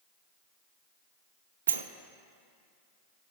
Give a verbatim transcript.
(no speech)